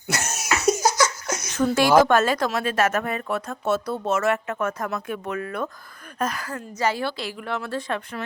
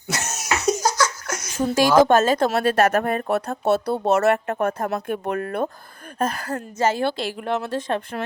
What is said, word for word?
শুনতেই তো পারলে তোমাদের দাদা ভাইয়ের কথা, কত বড় একটা কথা আমাকে বলল। যাই হোক, এগুলো আমাদের সবসময়